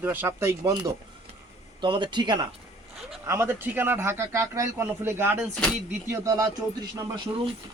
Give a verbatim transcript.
সাপ্তাহিক বন্ধ। তো আমাদের ঠিকানা আমাদের ঠিকানা ঢাকা কাকরাইল কর্ণফুলী গার্ডেন সিটি দ্বিতীয় তলা চৌত্রিশ নম্বর শোরুম